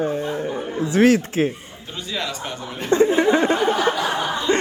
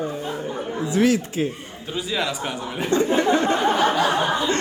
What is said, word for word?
Звідки? Друзі розказували.